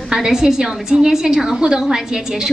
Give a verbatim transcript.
好的，谢谢。我们今天现场的互动环节结束。